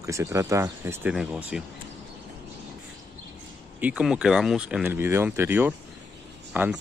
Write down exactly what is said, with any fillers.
que se trata este negocio. Y como quedamos en el video anterior, antes